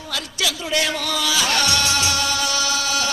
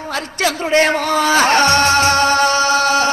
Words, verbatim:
హరిశ్చంద్రుడేమో